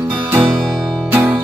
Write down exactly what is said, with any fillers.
(no speech)